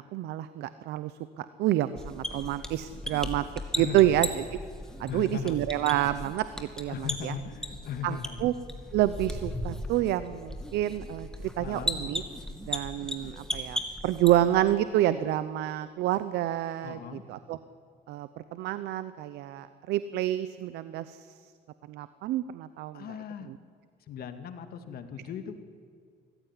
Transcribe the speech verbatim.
aku malah nggak terlalu suka tuh yang sangat romantis, dramatik gitu ya. Jadi, aduh ini Cinderella banget gitu ya, Mas, ya. Aku lebih suka tuh yang mungkin, eee, ceritanya unik dan apa ya, perjuangan gitu ya, drama keluarga Heeh. gitu atau, eee, pertemanan kayak Replay seribu sembilan ratus delapan puluh delapan pernah tahu nggak itu Ah, film? sembilan enam atau sembilan tujuh itu?